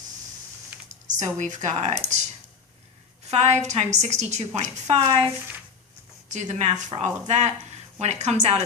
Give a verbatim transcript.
So we've got five times sixty-two point five. Do the math for all of that. When it comes out